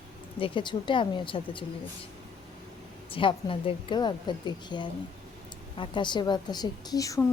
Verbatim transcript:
দেখে ছুটে আমিও ছাদে চলে গেছি যে আপনাদেরকেও একবার দেখিয়ে আনি। আকাশে বাতাসে কি সুন্দর